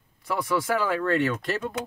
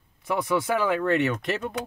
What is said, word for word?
It's also satellite radio capable.